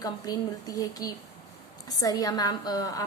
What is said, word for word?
complain मिलती है कि सर या मैम